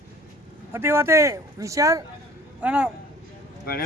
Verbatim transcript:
હતી વાતે વિચાર અને